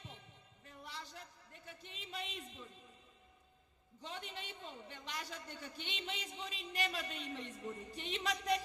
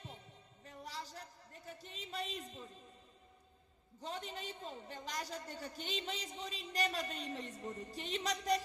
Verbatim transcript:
ве лажат дека ќе има избори. Година и пол ве лажат дека ќе има избори, нема да има избори. Ќе има